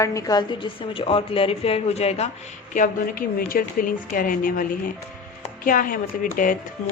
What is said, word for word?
Card निकालती हूँ जिससे मुझे और क्लैरिफाई हो जाएगा कि आप दोनों की म्यूचुअल फीलिंग्स क्या रहने वाली हैं। क्या है मतलब ये डेथ